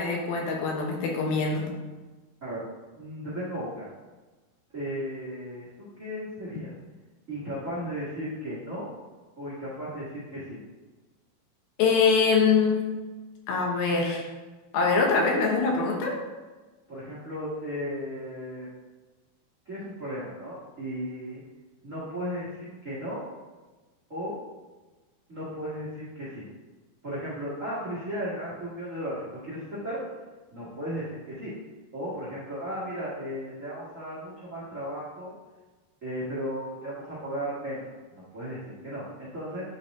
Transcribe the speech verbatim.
me dé cuenta cuando me esté comiendo. A ver, te dejo otra. Eh, ¿Tú qué serías? ¿Incapaz de decir que no o incapaz de decir que sí? Em, a ver, a ver, otra vez, ¿me haces la pregunta? Por ejemplo, eh, tienes un problema, ¿no? Y no puedes decir que no o no puedes decir que sí. Por ejemplo, ah, felicidades, ganaste un millón de dólares, ¿lo quieres aceptar? No puedes decir que sí. O, por ejemplo, ah, mira, eh, te vamos a dar mucho más trabajo, eh, pero te vamos a pagar menos. No puedes decir que no. Entonces,